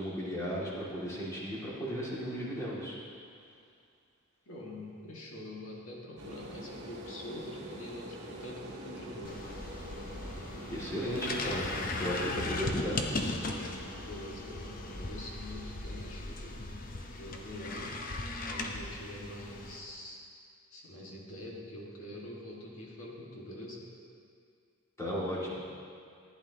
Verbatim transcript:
imobiliários para poder sentir e para poder receber os dividendos. Bom, fechou. Eu vou até procurar mais um pouco sobre e explicar tudo. Excelente, então. Eu acho que vai poder ajudar. Se mais ideia do que eu quero, eu volto aqui e falo com tu, beleza? Tá ótimo.